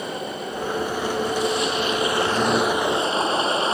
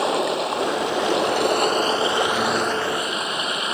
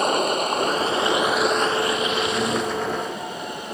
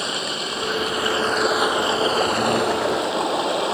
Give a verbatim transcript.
(no speech)